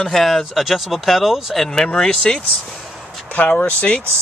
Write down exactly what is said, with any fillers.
Has adjustable pedals and memory seats, power seats.